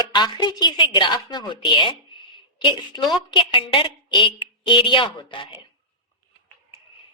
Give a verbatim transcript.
आखिरी चीज एक ग्राफ में होती है कि स्लोप के अंडर एक एरिया होता है।